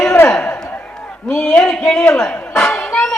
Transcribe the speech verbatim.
ನೀ ಏನು ಕೇಳಿಲ್ಲ